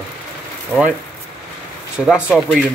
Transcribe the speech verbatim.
All right, so that's our breeding